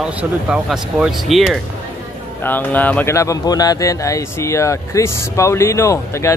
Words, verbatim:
Salud Pauka Sports here. Ang uh, magkalaban po natin ay si uh, Chris Paulino, taga